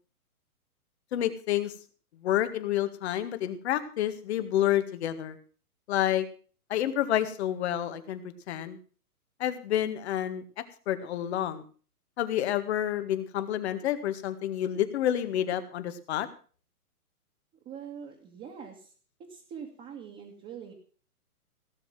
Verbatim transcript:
to make things work in real time, but in practice, they blur together. Like, I improvise so well, I can pretend I've been an expert all along. Have you ever been complimented for something you literally made up on the spot? Well, yes, it's terrifying and thrilling.